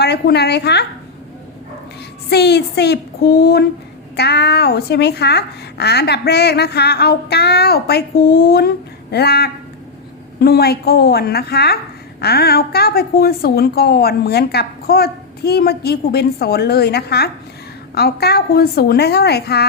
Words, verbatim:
อะไรคูณอะไรคะสี่สิบคูณเก้าใช่ไหมคะอ่าอันดับแรกนะคะเอาเก้าไปคูณหลักหน่วยก่อนนะคะอ่าเอาเก้าไปคูณศูนย์ก่อนเหมือนกับข้อที่เมื่อกี้ครูเบนสอนเลยนะคะเอาเก้าคูณศูนย์ได้เท่าไหร่คะ